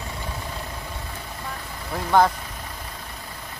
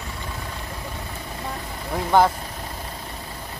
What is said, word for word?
Uy, mas.